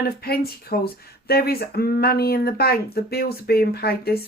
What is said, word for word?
of Pentacles, there is money in the bank. The bills are being paid this